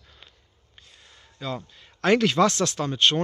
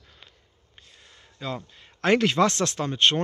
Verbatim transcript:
Ja, eigentlich war es das damit schon.